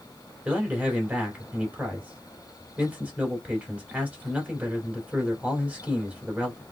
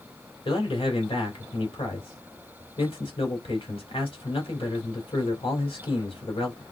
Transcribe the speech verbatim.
Delighted to have him back at any price, Vincent's noble patrons asked for nothing better than to further all his schemes for the realm